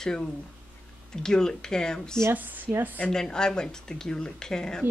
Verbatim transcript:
to Gullit camps. Yes, yes. And then I went to the Gullit camp.